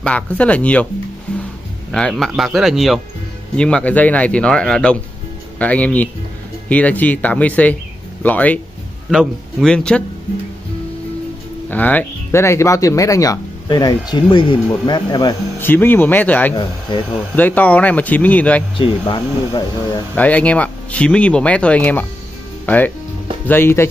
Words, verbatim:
bạc rất là nhiều. Đấy, mạ bạc rất là nhiều. Nhưng mà cái dây này thì nó lại là đồng. Đấy, anh em nhìn Hitachi tám mươi C lõi đồng nguyên chất. Đấy, dây này thì bao tiền mét anh nhỉ? Dây này chín mươi nghìn một mét em ơi. chín mươi nghìn một mét rồi anh? Ờ, thế thôi. Dây to này mà chín mươi nghìn rồi anh? Chỉ bán như vậy thôi em. Đấy anh em ạ, chín mươi nghìn một mét thôi anh em ạ. Đấy, dây Hitachi